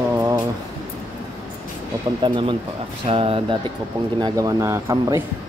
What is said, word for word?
So, pupunta naman po ako sa dati ko pong ginagawa na Camry.